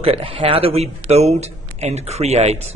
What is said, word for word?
Look at how do we build and create